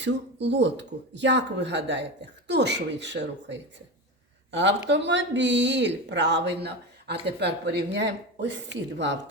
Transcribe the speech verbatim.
цю лодку. Як ви гадаєте, хто швидше рухається? Автомобіль, правильно. А тепер порівняємо ось ці два автомобілі.